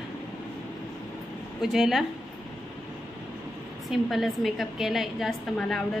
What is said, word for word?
उजेला सिंपलच makeup केलाय, जास्त मला आवडत